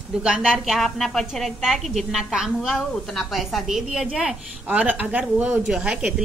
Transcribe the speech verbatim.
दुकानदार क्या अपना पक्ष रखता है कि जितना काम हुआ हो उतना पैसा दे दिया जाए, और अगर वो जो है